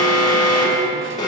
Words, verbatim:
(no speech)